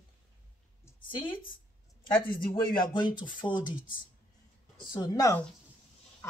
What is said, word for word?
See it? That is the way you are going to fold it. So now